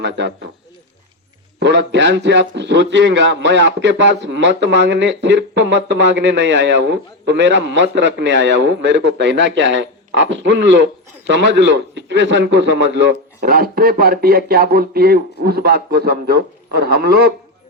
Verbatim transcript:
चाहता हूँ, थोड़ा ध्यान से आप सोचिएगा। मैं आपके पास मत मांगने, सिर्फ मत मांगने नहीं आया हूँ, तो मेरा मत रखने आया हूँ। मेरे को कहना क्या है, आप सुन लो, समझ लो, सिचुएशन को समझ लो, राष्ट्रीय पार्टियां क्या बोलती है उस बात को समझो, और हम लोग